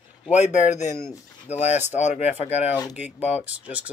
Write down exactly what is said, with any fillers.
way better than the last autograph I got out of the Geek Box, just because